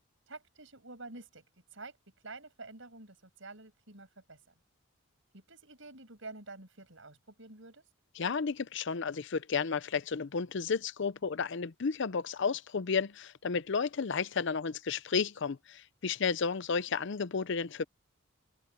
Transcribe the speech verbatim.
Taktische Urbanistik, die zeigt, wie kleine Veränderungen das soziale Klima verbessern. Gibt es Ideen, die du gerne in deinem Viertel ausprobieren würdest? Ja, die gibt es schon. Also ich würde gern mal vielleicht so eine bunte Sitzgruppe oder eine Bücherbox ausprobieren, damit Leute leichter dann auch ins Gespräch kommen. Wie schnell sorgen solche Angebote denn für